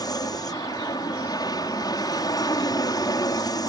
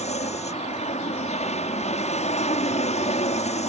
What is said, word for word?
(no speech)